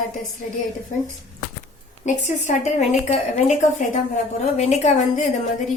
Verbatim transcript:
Starters ready ஆயிட்டு friends. Next starter வெண்டைக்காய் வெண்டைக்காய் ஃப்ரை தான் பண்ண போறோம். வெண்டைக்காய் வந்து இந்த மாதிரி